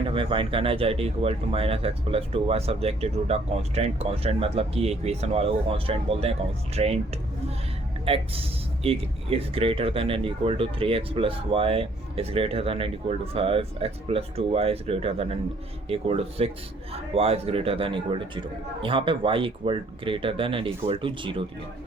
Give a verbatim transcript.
हमें फाइंड करना है Z equal to minus x plus two Y subjected to the constant. Constant मतलब कि इक्वेशन वालों को कांस्टेंट बोलते हैं। Constant x is greater than and equal to three x plus Y is greater than and equal to five x plus two Y is greater than and equal to six Y is greater than equal to zero. यहाँ पे Y equal greater than and equal to zero दिया।